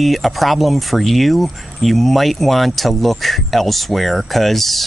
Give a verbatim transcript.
a problem for you, you might want to look elsewhere, because